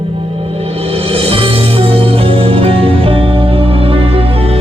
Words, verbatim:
(no speech)